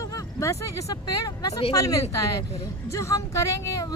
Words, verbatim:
वैसे जैसा पेड़ वैसे फल मिलता है, जो हम करेंगे